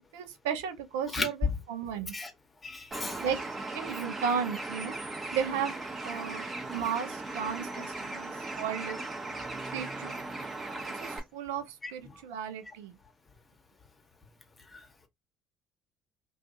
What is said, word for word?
feel special because you are with someone. Like kids dance, you know, they have uh, mass dance festivals called as Theatre. This is full of spirituality.